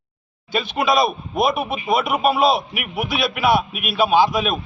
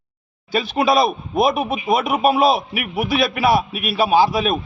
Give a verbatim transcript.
తెలుసుకుంటలేవు. Vote vote రూపంలో నీకు బుద్ధి చెప్పినా నీకు ఇంకా మారదలేవు.